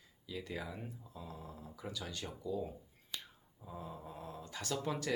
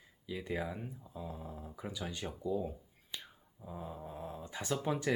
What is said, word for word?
대한 어, 그런 전시였고, 어, 다섯 번째